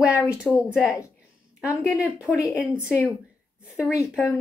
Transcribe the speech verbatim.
wear it all day. I'm going to put it into three ponies.